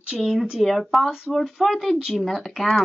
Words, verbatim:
change their password for their Gmail account.